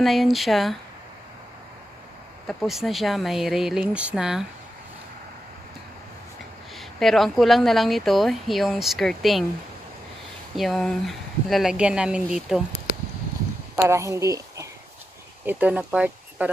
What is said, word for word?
Na yun siya. Tapos na siya. May railings na. Pero ang kulang na lang nito, yung skirting. Yung lalagyan namin dito. Para hindi ito na part